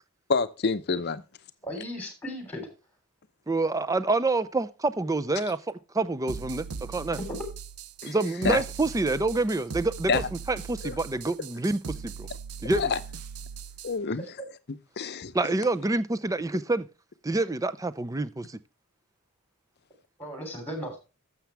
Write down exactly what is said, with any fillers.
Fucking stupid, man. Are you stupid? Bro, I, I know a couple girls there. I fucked a couple girls from there. I can't lie. Some nice pussy there, don't get me wrong. They got, they got yeah. some tight pussy, but they got green pussy, bro. You get me? Like, you got green pussy that you can send. Do you get me? That type of green pussy. Oh, listen, they're not.